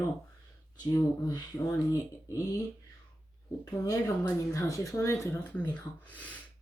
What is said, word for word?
지원이 보통의 병관인 다시 손을 들었습니다.